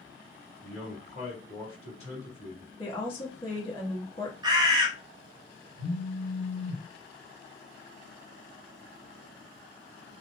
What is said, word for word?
The young pike watched attentively. They also played an important...